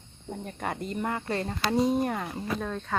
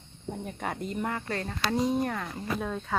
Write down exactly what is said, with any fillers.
บรรยากาศดีมากเลยนะคะเนี่ยนี่เลยค่ะ